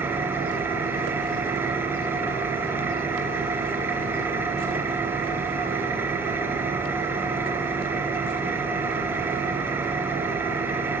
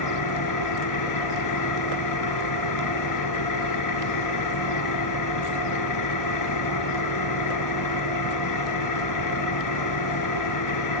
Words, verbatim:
(no speech)